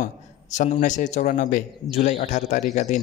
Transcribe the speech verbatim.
सन् उन्नाइस सय चौरानब्बे जुलाई अठार तारिकका दिन